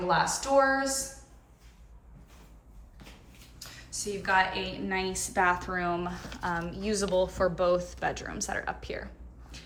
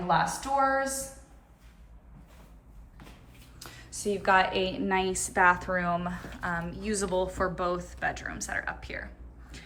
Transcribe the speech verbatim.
glass doors. So you've got a nice bathroom, um, usable for both bedrooms that are up here.